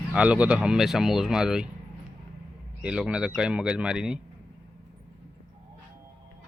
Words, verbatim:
આ લોકો તો હંમેશા મોજમાં જ હોય, એ લોકોને તો કંઈ મગજમારી નહીં.